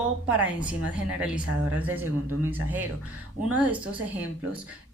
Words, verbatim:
o para enzimas generalizadoras de segundo mensajero. Uno de estos ejemplos